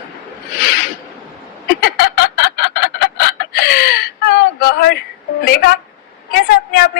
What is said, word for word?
God, देखा कैसे अपने आप में